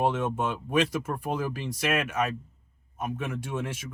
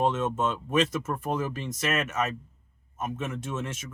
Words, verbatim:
portfolio. But with the portfolio being said, I I'm gonna do an Instagram